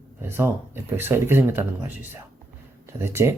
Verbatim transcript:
그래서 벽시가 이렇게 생겼다는 걸 알 수 있어요. 자, 됐지?